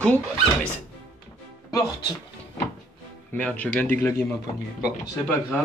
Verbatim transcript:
con. Mais cette porte. Merde, je viens d'églaguer ma poignée. Bon, c'est pas grave.